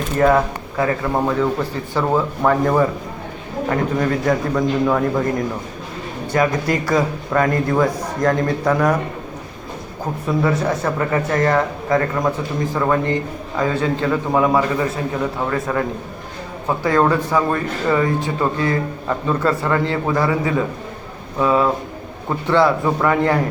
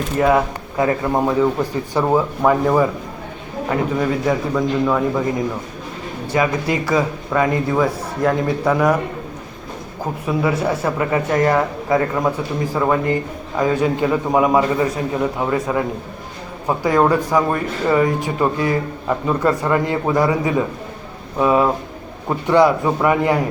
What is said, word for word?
या कार्यक्रमामध्ये उपस्थित सर्व मान्यवर आणि तुम्ही विद्यार्थी बंधूंनो आणि भगिनींनो, जागतिक प्राणी दिवस या निमित्तानं खूप सुंदर अशा प्रकारच्या या कार्यक्रमाचं तुम्ही सर्वांनी आयोजन केलं, तुम्हाला मार्गदर्शन केलं थावरे सरांनी. फक्त एवढंच सांगू इच्छितो की आतनूरकर सरांनी एक उदाहरण दिलं. कुत्रा जो प्राणी आहे